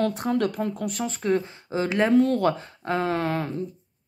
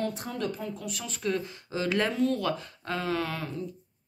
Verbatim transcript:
en train de prendre conscience que euh, l'amour... Euh,